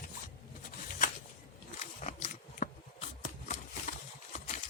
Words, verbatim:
(no speech)